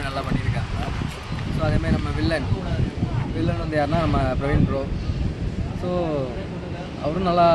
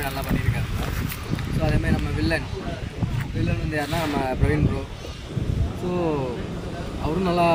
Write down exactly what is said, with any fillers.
நல்லா பண்ணியிருக்காங்க. ஸோ அதேமாதிரி நம்ம வில்லன் வில்லன் வந்து யாருன்னா நம்ம பிரவீன் ப்ரோ. ஸோ அவரும் நல்லா